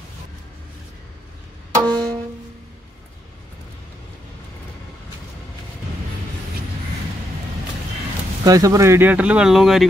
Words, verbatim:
guys, അപ്പോൾ റേഡിയേറ്ററിൽ വെള്ളവും കാര്യങ്ങളും